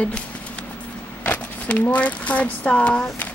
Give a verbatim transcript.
Some more cardstock.